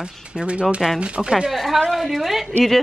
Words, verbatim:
Here we go again. Okay. How do I do it? You just